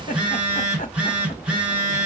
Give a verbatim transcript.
(no speech)